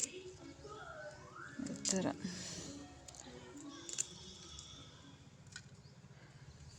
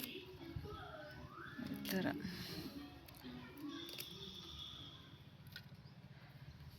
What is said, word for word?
ಈ ಥರ